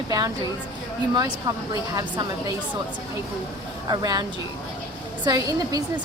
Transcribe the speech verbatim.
boundaries, you most probably have some of these sorts of people around you. So in the business